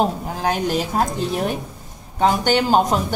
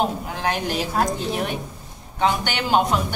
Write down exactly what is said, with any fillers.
lại liệt hết gì dưới. Còn tiêm một phần